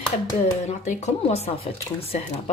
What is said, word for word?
نحب نعطيكم وصفات تكون سهله